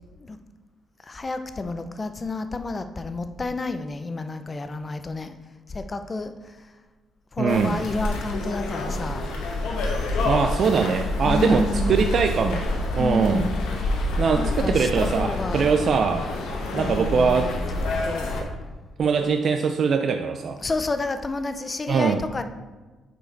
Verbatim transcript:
早くてもろくがつの頭だったらもったいないよね。今なんかやらないとね。せっかくフォロワーいるアカウントだからさ、うん、ああそうだね。あ、うん、でも作りたいかも、うんうん、な作ってくれたらさ、これをさ、なんか僕は友達に転送するだけだからさ。そうそう、だから友達知り合いとか